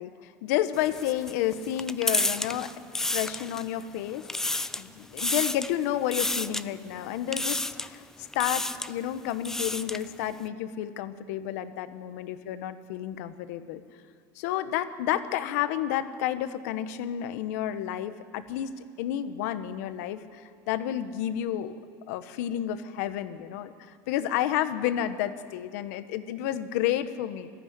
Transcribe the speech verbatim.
Just by saying uh, seeing your you know expression on your face, they'll get to know what you're feeling right now, and they'll just start you know communicating. They'll start make you feel comfortable at that moment if you're not feeling comfortable. So that that ki- having that kind of a connection in your life, at least anyone in your life, that will give you a feeling of heaven, you know because I have been at that stage, and it, it, it was great for me.